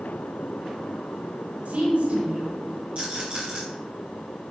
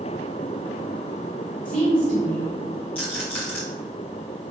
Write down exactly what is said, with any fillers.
Seems to me